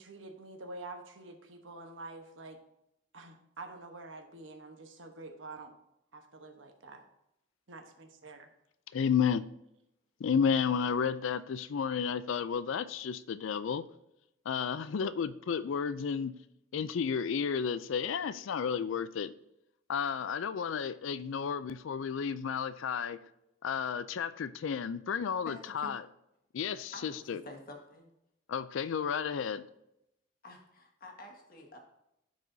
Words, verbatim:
treated me the way I've treated people in life, like, I don't know where I'd be, and I'm just so grateful I don't have to live like that. Not to mix there. Amen. Amen. When I read that this morning, I thought, well, that's just the devil uh, that would put words in into your ear that say, yeah, it's not really worth it. Uh, I don't want to ignore before we leave Malachi uh, chapter ten. Bring all the tithe. Yes, sister. Okay, go right ahead. I, I actually, uh,